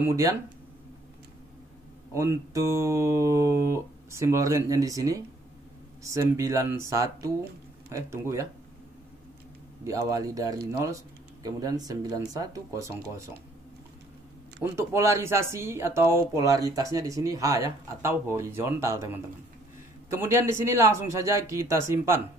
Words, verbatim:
Kemudian untuk simbol rentnya di sini sembilan satu, eh tunggu ya, diawali dari nol kemudian sembilan satu nol nol. Untuk polarisasi atau polaritasnya di sini H ya, atau horizontal teman-teman. Kemudian di sini langsung saja kita simpan.